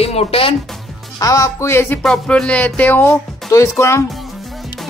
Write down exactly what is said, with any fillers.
मोटन। अब आपको ऐसी प्रॉपर्टी लेते हो तो इसको हम